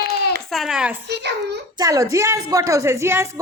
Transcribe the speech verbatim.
સરસ ચાલો જીયાંશ ગોઠવશે જીયાંશ